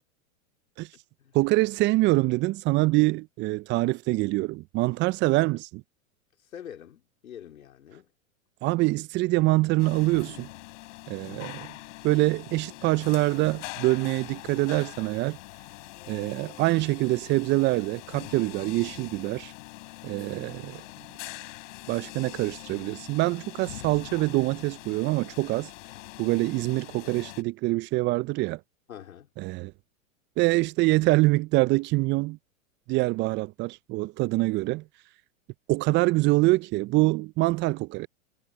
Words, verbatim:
Kokoreç sevmiyorum dedin. Sana bir e, tarifle geliyorum. Mantar sever misin? Severim, yerim yani. Abi istiridye mantarını alıyorsun. Ee, böyle eşit parçalarda bölmeye dikkat edersen eğer e, aynı şekilde sebzelerde kapya biber, yeşil biber, e, başka ne karıştırabilirsin? Ben çok az salça ve domates koyuyorum ama çok az. Bu böyle İzmir kokoreç dedikleri bir şey vardır ya. Hı hı. E, ve işte yeterli miktarda kimyon, diğer baharatlar o tadına göre. O kadar güzel oluyor ki bu mantar kokoreç.